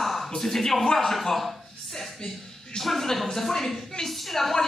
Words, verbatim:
On s'était dit au revoir, je crois. Certes, mais je peux vous répondre, vous affolez, mais, mais si la moelle